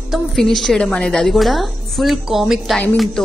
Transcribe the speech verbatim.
మొత్తం ఫినిష్ చేయడం అనేది, అది కూడా ఫుల్ కామిక్ టైమింగ్ తో